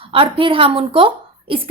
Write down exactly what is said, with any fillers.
और फिर हम उनको